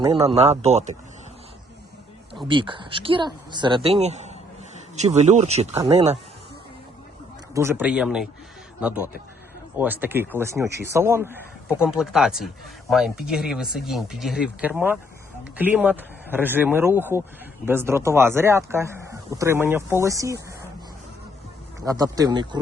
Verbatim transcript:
Тканина на дотик. Бік шкіра, всередині чи велюр, чи тканина. Дуже приємний на дотик. Ось такий класнючий салон. По комплектації маємо підігріви сидінь, підігрів керма, клімат, режими руху, бездротова зарядка, утримання в полосі, адаптивний круїз.